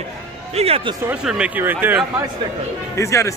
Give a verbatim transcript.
You got the sorcerer Mickey right there. I got my sticker. He's got his